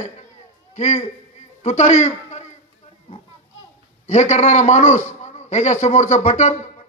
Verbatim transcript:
की तुतारी हे करणारा माणूस ह्याच्या समोरचं बटन